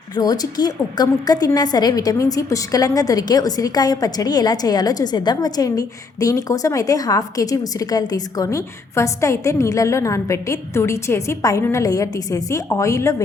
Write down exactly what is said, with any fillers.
రోజుకి ఒక్క ముక్క తిన్నా సరే విటమిన్ సి పుష్కలంగా దొరికే ఉసిరికాయ పచ్చడి ఎలా చేయాలో చూసేద్దాం వచ్చేయండి. దీనికోసం అయితే హాఫ్ కేజీ ఉసిరికాయలు తీసుకొని ఫస్ట్ అయితే నీళ్ళల్లో నానబెట్టి తుడిచేసి పైన లేయర్ తీసేసి ఆయిల్లో